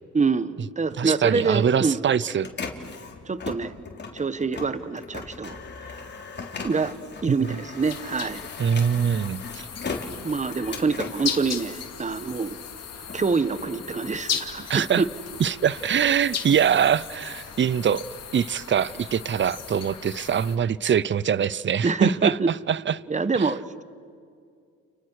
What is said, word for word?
うん。だ確かに油スパイス、うん、ちょっとね調子悪くなっちゃう人がいるみたいですね。はい。うん。まあでもとにかく本当にね、あもう脅威の国って感じです。いやー、インドいつか行けたらと思ってあんまり強い気持ちはないですね。いやでも